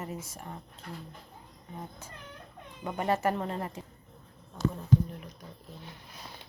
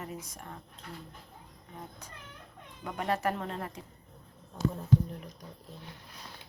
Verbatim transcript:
rin sa akin. At babalatan muna natin bago natin lulutuin.